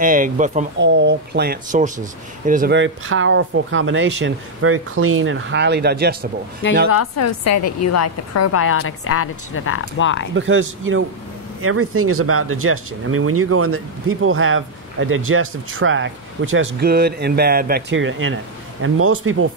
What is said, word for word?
egg, but from all plant sources. It is a very powerful combination, very clean and highly digestible. Now, now you also say that you like the probiotics added to that. Why? Because, you know, everything is about digestion. I mean, when you go in, the people have a digestive tract which has good and bad bacteria in it. And most people